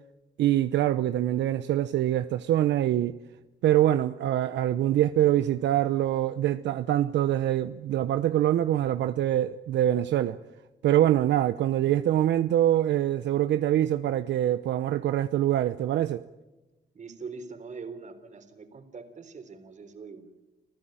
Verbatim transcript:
Y claro, porque también de Venezuela se llega a esta zona y, pero bueno, a- algún día espero visitarlo de ta- tanto desde de la parte de Colombia como de la parte de, de Venezuela. Pero bueno, nada, cuando llegue este momento, eh, seguro que te aviso para que podamos recorrer estos lugares, ¿te parece? Listo, listo, no de una. Apenas tú me contactas y hacemos eso de una.